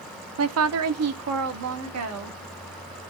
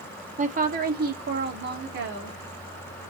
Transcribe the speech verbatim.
My father and he quarrelled long ago.